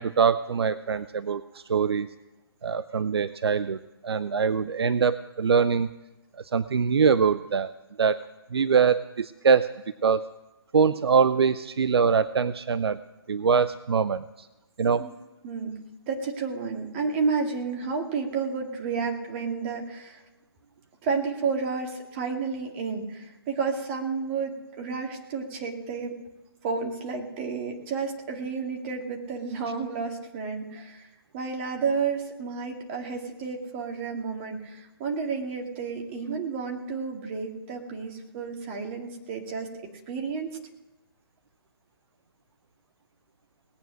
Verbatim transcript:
to talk to my friends about stories uh, from their childhood, and I would end up learning uh, something new about them that we were discussed because phones always steal our attention at the worst moments. You know, Hmm, that's a true one. And imagine how people would react when the twenty-four hours finally end, because some would rush to check their phones like they just reunited with a long lost friend, while others might uh, hesitate for a moment, wondering if they even want to break the peaceful silence they just experienced.